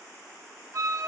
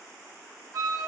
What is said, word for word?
(no speech)